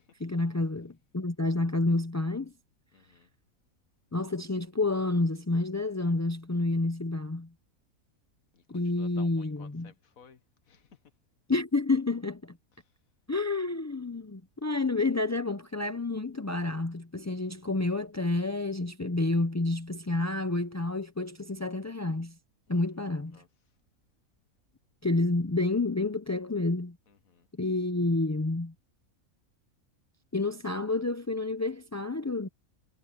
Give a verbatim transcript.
Fica na casa, na cidade, na casa dos meus pais. Uhum. Nossa, tinha tipo anos, assim, mais de dez anos, acho que eu não ia nesse bar. E continua tão ruim quanto E. sempre foi? Ai, na verdade é bom, porque lá é muito barato. Tipo assim, a gente comeu até, a gente bebeu, pediu, tipo assim, água e tal, e ficou, tipo assim, setenta reais. É muito barato. Nossa. Aqueles bem, bem boteco mesmo. Uhum. E, e no sábado eu fui no aniversário.